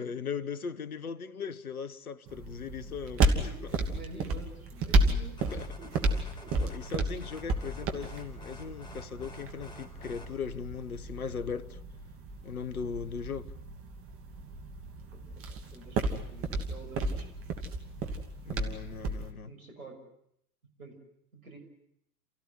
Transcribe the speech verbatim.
Não, não sei o teu nível de inglês, sei lá se sabes traduzir isso ou não. E sabes em que jogo é que, por exemplo, és um, és um caçador que enfrenta tipo criaturas num mundo assim mais aberto? O nome do, do jogo? Não, não, não, não. Não sei qual é.